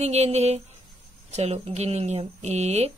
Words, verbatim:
गेंद है, चलो गिनेंगे हम। एक,